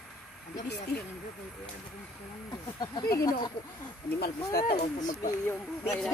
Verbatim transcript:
Hindi ginoo ko. Animal, basta taon ko magpa.